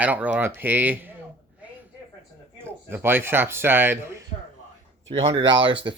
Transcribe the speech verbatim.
I don't really want to pay the bike shop side three hundred dollars to